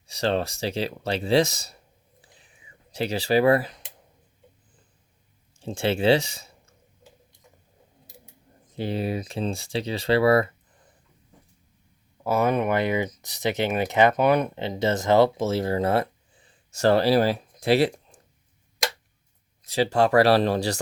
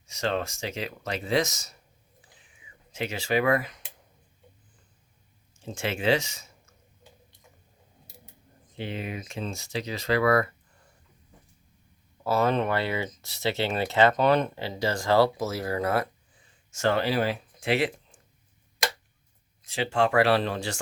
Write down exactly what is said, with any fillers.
So stick it like this. Take your sway bar and take this. You can stick your sway bar on while you're sticking the cap on. It does help, believe it or not. So anyway, take it. Should pop right on just